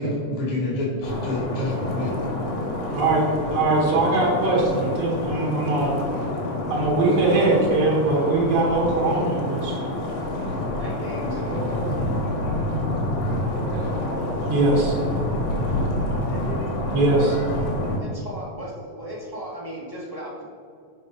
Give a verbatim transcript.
Virginia, just, just, just all right, all right. So I got a question. I think I'm uh, I'm a week ahead, Kev, but we got Oklahoma in this. Yes. Yes. It's hard. What's the, well, it's hard. I mean, just without the